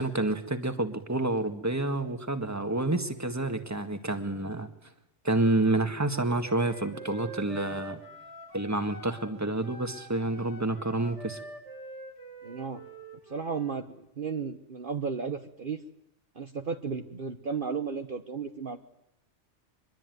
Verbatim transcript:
كان محتاج ياخد بطولة أوروبية وخدها، وميسي كذلك يعني كان كان منحاسة معاه شوية في البطولات اللي اللي مع منتخب بلاده، بس يعني ربنا كرمه وكسب. انا بصراحه هما اتنين من افضل اللعيبه في التاريخ. انا استفدت بال- بالكم معلومه اللي انت قلتهم لي في معلومه